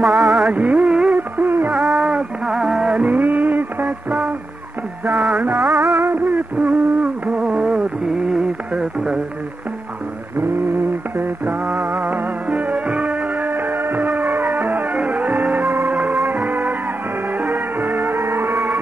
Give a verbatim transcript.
माहितिया थाली सका जाणार तू होतीस तर आलीस का